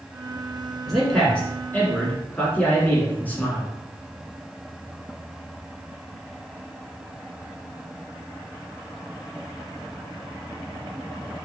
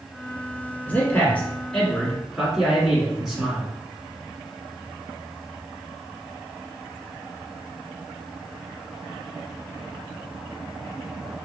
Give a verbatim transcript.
As they passed, Edward caught the eye of Edith and smiled.